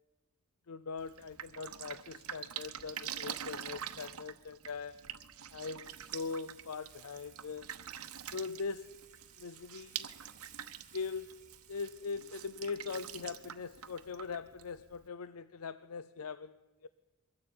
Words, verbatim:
do not I cannot match his standards or relate to his standards, and I I'm so far behind. Uh, so this misery gives it, it eliminates all the happiness, whatever happiness, whatever little happiness you have in your life.